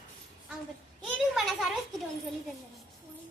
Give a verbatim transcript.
அங்க இருங்க நான் சர்வீஸ் கிட்ட வந்து சொல்லி தந்தேன்.